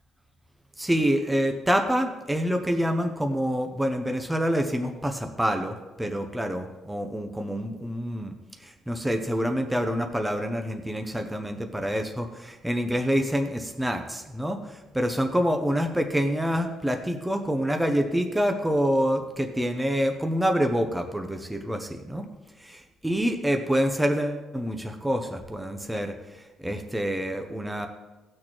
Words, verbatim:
Sí, eh, tapa es lo que llaman como, bueno, en Venezuela le decimos pasapalo, pero claro, o un- como un, un- no sé, seguramente habrá una palabra en Argentina exactamente para eso. En inglés le dicen snacks, ¿no? Pero son como unas pequeñas platicos con una galletica co- que tiene como un abreboca, por decirlo así, ¿no? Y eh, pueden ser de muchas cosas, pueden ser este, una